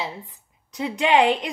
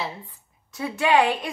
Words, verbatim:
Today is